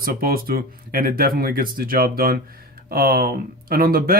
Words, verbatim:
supposed to, and it definitely gets the job done. Um, and on the back,